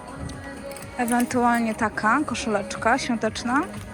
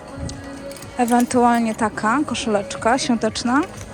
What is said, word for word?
Ewentualnie taka koszuleczka świąteczna.